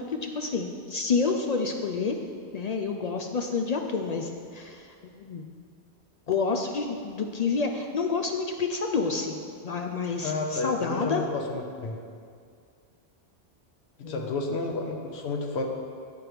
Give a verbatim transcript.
que, tipo assim, se eu for escolher, né, eu gosto bastante de atum, mas gosto de, do que vier. Não gosto muito de pizza doce, mas ah, tá, salgada. Eu não gosto muito bem. Pizza doce, não, não sou muito fã.